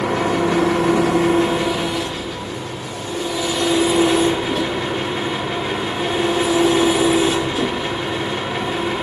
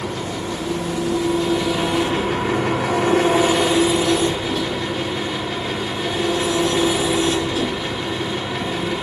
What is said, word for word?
(no speech)